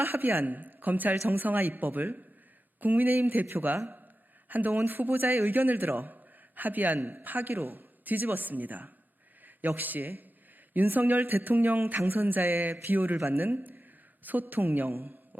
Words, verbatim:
합의한 검찰 정성화 입법을 국민의힘 대표가 한동훈 후보자의 의견을 들어 합의한 파기로 뒤집었습니다. 역시 윤석열 대통령 당선자의 비호를 받는 소통령